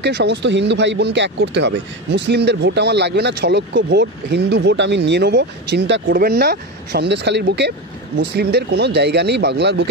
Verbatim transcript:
সমস্ত হিন্দু ভাই বোনকে এক করতে হবে। মুসলিমদের ভোট আমার লাগবে না, ছ লক্ষ ভোট হিন্দু ভোট আমি নিয়ে নেবো, চিন্তা করবেন না। সন্দেশখালির বুকে মুসলিমদের কোনো জায়গা নেই, বাংলার বুকে